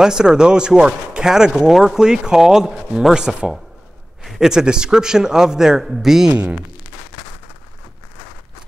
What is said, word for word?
Blessed are those who are categorically called merciful. It's a description of their being.